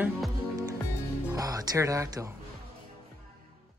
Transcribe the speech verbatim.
Oh, pterodactyl.